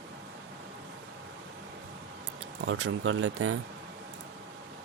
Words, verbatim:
और ट्रिम कर लेते हैं।